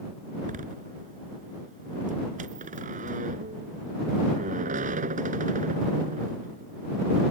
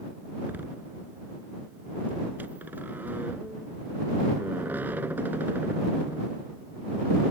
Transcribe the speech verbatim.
(no speech)